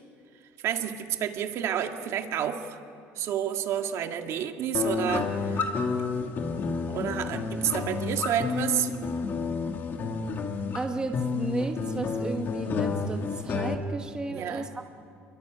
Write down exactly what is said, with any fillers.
Ich weiß nicht, gibt's bei dir vielau vielleicht auch so so so ein Erlebnis oder oder ha gibt's da bei dir so etwas? Also jetzt nichts, was irgendwie in letzter Zeit geschehen Ja. ist.